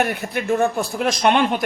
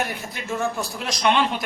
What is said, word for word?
ক্ষেত্রে ডোরার প্রস্থগুলো সমান হতে